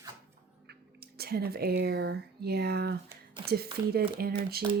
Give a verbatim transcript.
Ten of Air. Yeah. Defeated energy.